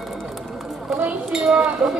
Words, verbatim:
この一周はろく